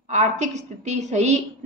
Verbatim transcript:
आर्थिक स्थिति सही